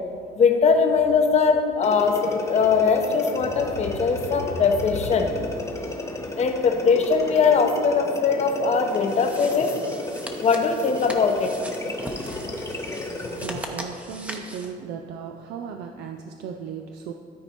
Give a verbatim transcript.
Winter reminds us that uh, uh, rest is not a feature, it's a preparation. And preparation, we are often afraid of our winter phases. What do you think about it? I actually think that uh, how our ancestors lived so